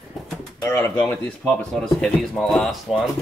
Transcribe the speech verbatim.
Alright, I've gone with this pop. It's not as heavy as my last one.